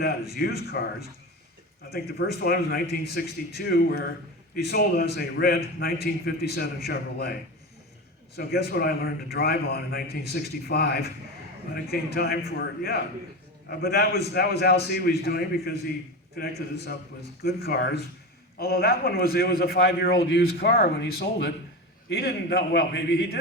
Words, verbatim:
that is used cars. I think the first one was nineteen sixty-two, where he sold us a red nineteen fifty-seven Chevrolet. So guess what I learned to drive on in nineteen sixty-five when it came time for, yeah. Uh, but that was that was Al Seawe's doing, because he connected us up with good cars. Although that one was, it was a five-year-old used car when he sold it. He didn't know, well, maybe he did.